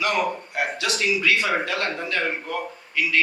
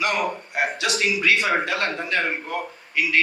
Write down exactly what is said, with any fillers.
Now, uh, just in brief, I will tell and then I will go in detail.